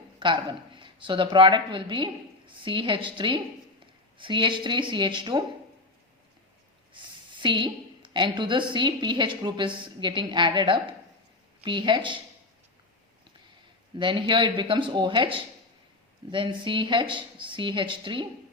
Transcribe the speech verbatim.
carbon. So the product will be C H three, C H three, C H two, C, and to the C, pH group is getting added up, pH, then here it becomes OH, then C H, C H three,